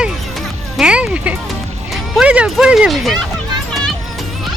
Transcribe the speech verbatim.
হ্যাঁ পড়ে যাবে পড়ে যাবে